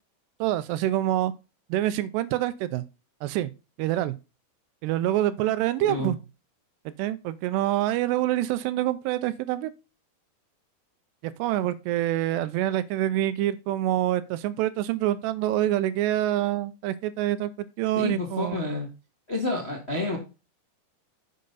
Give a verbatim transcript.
todas, así como, deme cincuenta tarjetas, así, literal. Y los locos después las revendían, pues, Mm, ¿cachai? Porque no hay regularización de compra de tarjetas bien. Y es fome porque al final la gente tiene que ir como estación por estación preguntando, oiga, ¿le queda tarjeta de tal cuestión? sí, Y es pues como, fome. Eso, a, a mí